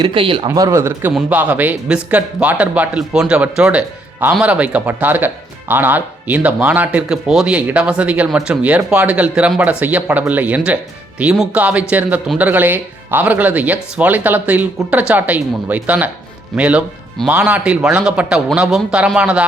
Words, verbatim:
இருக்கையில் அமர்வதற்கு முன்பாகவே biscuit, water bottle போன்றவற்றோடு அமர வைக்கப்பட்டார்கள். ஆனால் இந்த மாநாட்டிற்கு போதிய இடவசதிகள் மற்றும் ஏற்பாடுகள் திறம்பட செய்யப்படவில்லை என்று திமுகவைச் சேர்ந்த தொண்டர்களே அவர்களது எக்ஸ் வலைத்தளத்தில் குற்றச்சாட்டை முன்வைத்தனர். மேலும் மாநாட்டில் வழங்கப்பட்ட உணவும் தரமானதா